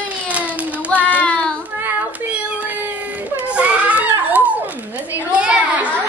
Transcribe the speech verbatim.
Brilliant! Wow! Wow, Felix! Wow, isn't that awesome? That's even yeah.